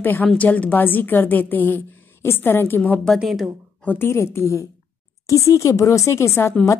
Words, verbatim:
पे हम जल्दबाजी कर देते हैं। इस तरह की मोहब्बतें तो होती रहती हैं। किसी के भरोसे के साथ मत